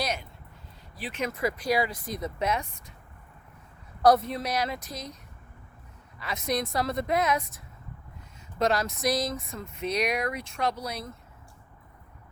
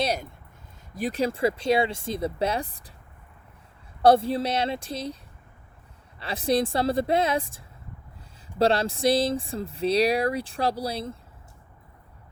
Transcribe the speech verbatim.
And you can prepare to see the best of humanity. I've seen some of the best, but I'm seeing some very troubling